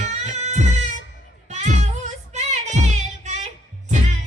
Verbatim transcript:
पाऊस